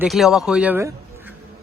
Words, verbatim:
দেখলে অবাক হয়ে যাবে।